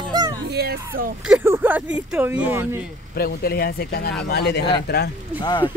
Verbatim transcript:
¿Y eso? ¿Qué Juanito viene? No, pregúntele a ese can animal, le dejan entrar. Ah.